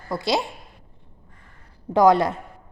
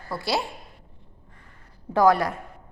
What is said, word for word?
okay, dollar.